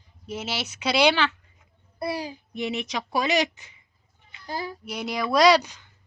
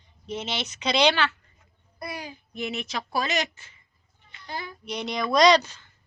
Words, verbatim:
የኔ አይስክሬማ የኔ ቸኮሌት የኔ ውብ